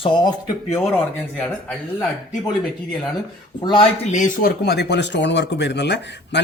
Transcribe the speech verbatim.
Soft pure ഓർഗൻസയാണ്. നല്ല അടിപൊളി മെറ്റീരിയലാണ്. ഫുള്ളായിട്ട് ലേസ് വർക്കും അതേപോലെ സ്റ്റോൺ വർക്കും വരുന്നുള്ള